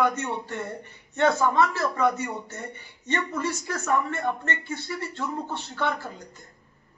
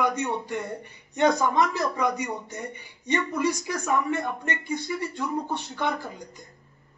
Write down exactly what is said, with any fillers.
अपराधी होते हैं या सामान्य अपराधी होते हैं, ये पुलिस के सामने अपने किसी भी जुर्म को स्वीकार कर लेते हैं।